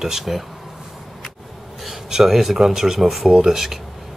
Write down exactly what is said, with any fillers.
disc now. So here's the Gran Turismo four disc.